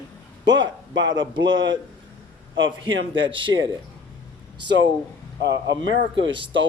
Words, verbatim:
but by the blood of him that shed it. So uh, America is stolen.